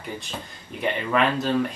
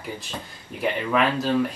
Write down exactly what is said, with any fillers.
You get a random